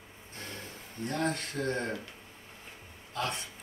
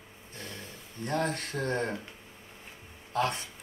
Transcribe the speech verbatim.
μιας ε,